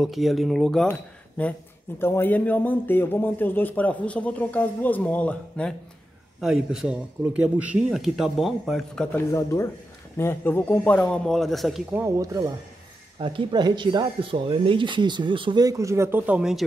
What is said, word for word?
Coloquei ali no lugar, né? Então aí é melhor manter. Eu vou manter os dois parafusos, só vou trocar as duas molas, né? Aí, pessoal, coloquei a buchinha, aqui tá bom, parte do catalisador, né? Eu vou comparar uma mola dessa aqui com a outra lá. Aqui para retirar, pessoal, é meio difícil, viu? Se o veículo estiver totalmente